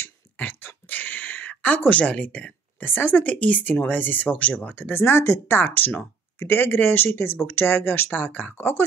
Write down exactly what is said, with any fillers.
Eto. Ako želite da saznate istinu u vezi svog života, da znate tačno gdje grešite, zbog čega, šta, kako. Ako